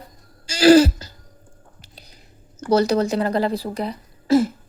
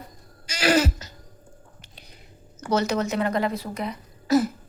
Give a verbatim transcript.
बोलते बोलते मेरा गला भी सूख गया है।